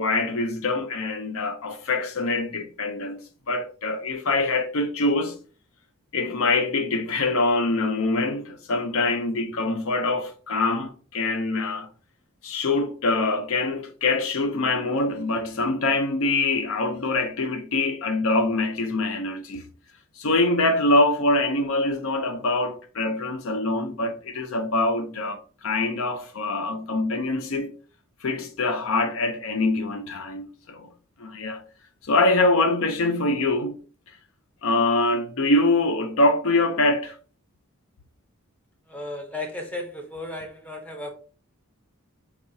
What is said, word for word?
quiet wisdom, and uh, affectionate dependence. But uh, if I had to choose, it might be depend on the moment. Sometimes the comfort of calm can uh, shoot uh, can can shoot my mood, but sometimes the outdoor activity, a dog matches my energy. Showing that love for animal is not about preference alone, but it is about uh, kind of uh, companionship fits the heart at any given time. So uh, yeah. So I have one question for you. Uh, do you talk to your pet? Uh, like I said before, I do not have a